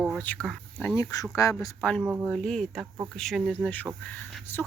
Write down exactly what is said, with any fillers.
А Нік шукає безпальмової олії, так поки що не знайшов.